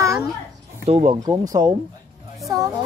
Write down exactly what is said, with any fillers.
tu bằng cúng sớm